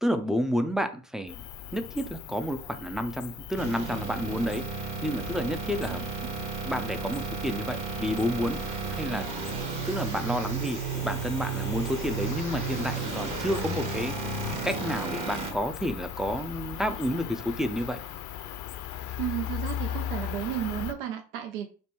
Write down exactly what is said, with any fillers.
Tức là bố muốn bạn phải nhất thiết là có một khoản là năm trăm, tức là năm trăm là bạn muốn đấy, nhưng mà tức là nhất thiết là bạn phải có một số tiền như vậy vì bố muốn, hay là tức là bạn lo lắng vì bản thân bạn là muốn số tiền đấy, nhưng mà hiện tại còn chưa có một cái cách nào để bạn có thể là có đáp ứng được cái số tiền như vậy? Ừm, thật ra thì không phải là bố mình muốn đâu bạn ạ. Tại vì